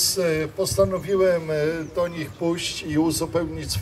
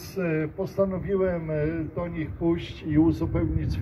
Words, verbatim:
Postanowiłem do nich pójść i uzupełnić